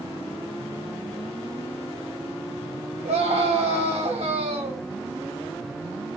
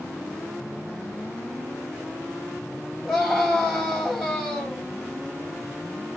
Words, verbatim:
(no speech)